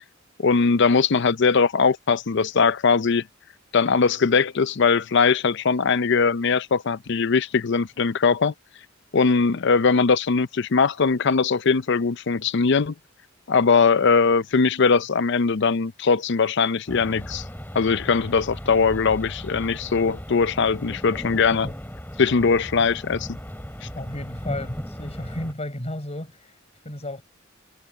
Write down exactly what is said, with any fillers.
Und da muss man halt sehr darauf aufpassen, dass da quasi dann alles gedeckt ist, weil Fleisch halt schon einige Nährstoffe hat, die wichtig sind für den Körper. Und äh, wenn man das vernünftig macht, dann kann das auf jeden Fall gut funktionieren. Aber äh, für mich wäre das am Ende dann trotzdem wahrscheinlich eher nix. Also ich könnte das auf Dauer, glaube ich, äh, nicht so durchhalten. Ich würde schon gerne zwischendurch Fleisch essen. Auf jeden Fall, das sehe ich auf jeden Fall genauso. Ich finde es auch